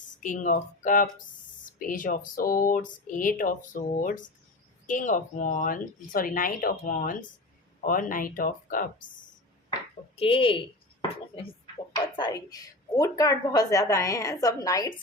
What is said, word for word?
King of Cups, Page of Swords, Eight of Swords, King of Wands, sorry, Knight of Wands और Knight of Cups. Okay okay. बहुत सारी code card बहुत ज़्यादा आए हैं, सब नाइट्स